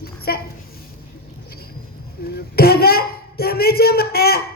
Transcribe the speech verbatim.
કાકા તમે જેમ આયા